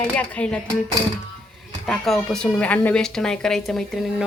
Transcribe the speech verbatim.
या खायला तुम्ही पण टाकावपासून अन्न वेस्ट नाही करायचं मैत्रिणींनो.